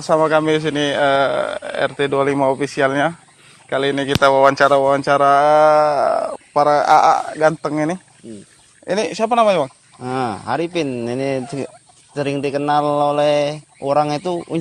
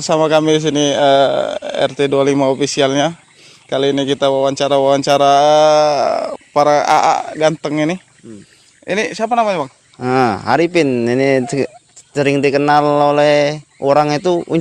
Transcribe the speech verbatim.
Sama kami di sini uh, R T dua puluh lima ofisialnya. Kali ini kita wawancara-wawancara para A A ganteng ini. Hmm. Ini siapa namanya, Bang? Nah, Arifin. Ini sering dikenal oleh orang itu